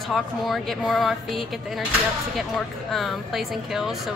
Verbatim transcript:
talk more, get more on our feet, get the energy up to get more um, plays and kills. So